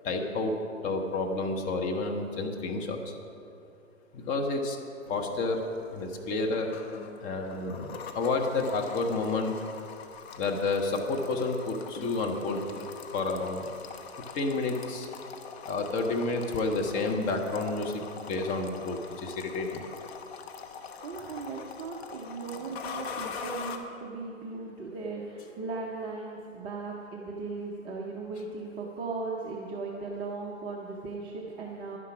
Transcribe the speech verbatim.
type out our problems or even send screenshots because it's faster and it's clearer and avoids that awkward moment where the support person puts you on hold for around fifteen minutes or thirty minutes while the same background music plays on loop, which is irritating. Yeah, and let's not ignore how people used to be glued to their landlines back in the days, uh, you know, waiting for calls, enjoying the long conversation, and now